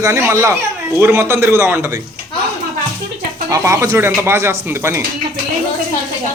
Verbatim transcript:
కానీ మళ్ళా ఊరు మొత్తం తిరుగుదామంటది. ఆ పాప చూడు ఎంత బాగా చేస్తుంది పని.